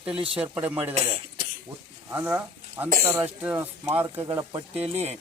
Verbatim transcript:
ಪಟ್ಟಿಯಲ್ಲಿ ಸೇರ್ಪಡೆ ಮಾಡಿದ್ದಾರೆ. ಅಂದ್ರ ಅಂತಾರಾಷ್ಟ್ರೀಯ ಸ್ಮಾರಕಗಳ ಪಟ್ಟಿಯಲ್ಲಿ